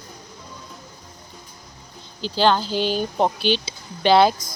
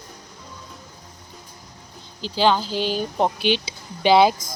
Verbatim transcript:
इथे आहे pocket bags